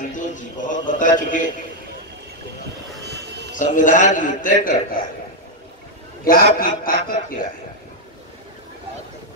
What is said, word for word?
संतोष जी बहुत बता चुके। संविधान ये तय करता है कि आपकी ताकत क्या है।